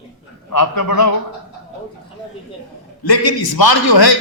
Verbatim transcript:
आप तो बढ़ाओ। लेकिन इस बार जो है